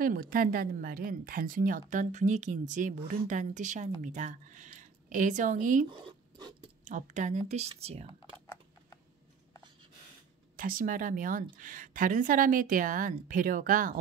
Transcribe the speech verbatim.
파악을 못한다는 말은 단순히 어떤 분위기인지 모른다는 뜻이 아닙니다. 애정이 없다는 뜻이지요. 다시 말하면 다른 사람에 대한 배려가